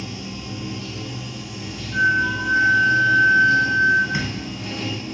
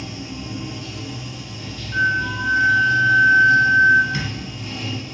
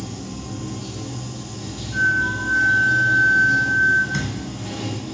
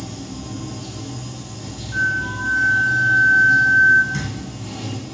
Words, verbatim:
(no speech)